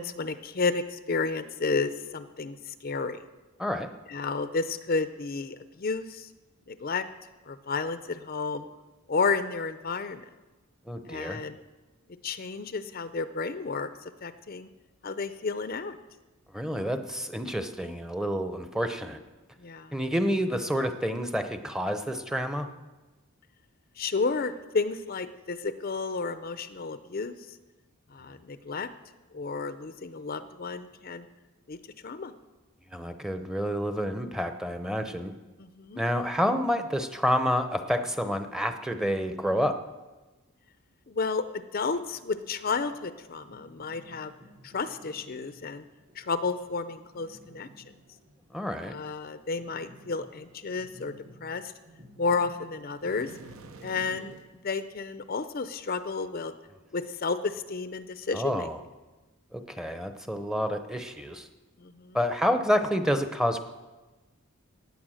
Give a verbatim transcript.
It's when a kid experiences something scary. All right. Now, this could be abuse, neglect, or violence at home or in their environment. Oh dear. And it changes how their brain works, affecting how they feel and act. Really, that's interesting and a little unfortunate. Yeah. Can you give me the sort of things that could cause this drama? Sure, things like physical or emotional abuse, uh, neglect, or losing a loved one can lead to trauma. Yeah, that could really leave an impact, I imagine. Mhm. Now, how might this trauma affect someone after they grow up? Well, adults with childhood trauma might have trust issues and trouble forming close connections. All right. Uh, they might feel anxious or depressed more often than others, and they can also struggle with, with self esteem and decision making. Oh, okay. That's a lot of issues. Mhm. But how exactly does it cause